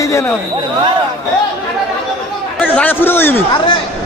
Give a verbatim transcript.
জায়গা ছুটে যাবি